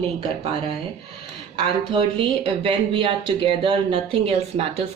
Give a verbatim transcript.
नहीं कर पा रहा है. And thirdly, when we are together, nothing else matters.